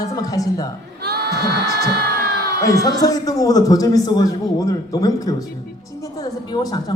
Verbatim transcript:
这么开心的. 진짜. 아니 상상했던 것보다 더 재밌어가지고 오늘 너무 행복해요 지금. 今天真的是比我想象